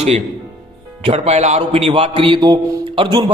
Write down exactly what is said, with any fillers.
છે। ઝડપાયેલા આરોપીની વાત કરીએ તો અર્જુન